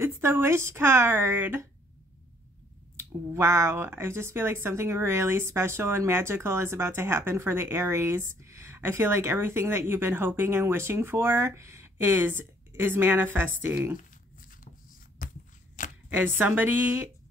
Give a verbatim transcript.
It's the wish card. Wow, I just feel like something really special and magical is about to happen for the Aries. I feel like everything that you've been hoping and wishing for is is manifesting. As somebody